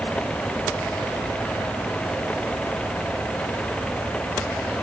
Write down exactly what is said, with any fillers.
(no speech)